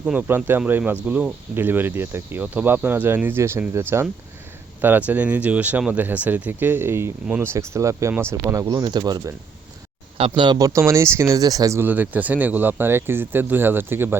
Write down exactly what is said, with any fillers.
কোনো প্রান্তে আমরা এই মাছগুলো ডেলিভারি দিয়ে থাকি, অথবা আপনারা যারা নিজে এসে নিতে চান তারা চাইলে নিজে এসে আমাদের হ্যাচারি থেকে এই মনোসেক্স তেলাপিয়া মাছের পোনাগুলো নিতে পারবেন। আপনারা বর্তমানে স্ক্রিনে যে সাইজগুলো দেখতেছেন এগুলো আপনার এক কেজিতে দুই হাজার থেকে